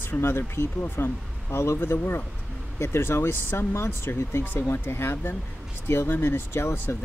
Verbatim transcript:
from other people from all over the world. Yet there's always some monster who thinks they want to have them, steal them, and is jealous of them.